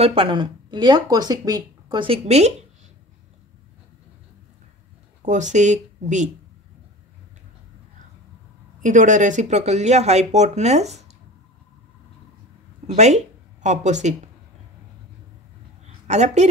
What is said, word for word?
பண்ணணும் இல்லையா cosec b cosec b cosec b இதோட reciprocal இல்லையா hypotenuse by opposite அது அப்படியே